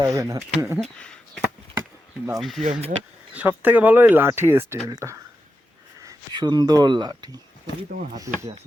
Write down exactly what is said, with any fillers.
হবে না নামছি আমরা। সব থেকে ভালো এই লাঠি স্টাইলটা, সুন্দর লাঠি। তোমার হাতে উঠে আসে।